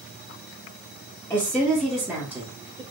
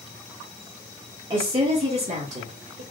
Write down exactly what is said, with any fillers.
As soon as he dismounted,